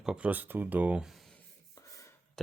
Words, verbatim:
po prostu do